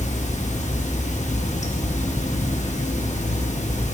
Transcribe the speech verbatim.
(no speech)